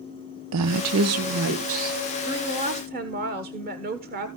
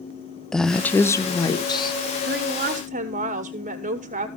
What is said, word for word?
That is right. During the last ten miles, we met no traffic.